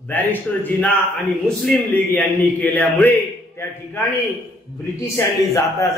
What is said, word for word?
barrister जिना आणि मुस्लिम league यांनी केल्यामुळे त्या ठिकाणी ब्रिटिशांनी जाता